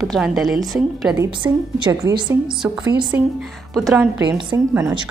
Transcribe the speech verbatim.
पुत्रान दलील सिंह, प्रदीप सिंह, जगवीर सिंह, सुखवीर सिंह, पुत्रान प्रेम सिंह, मनोज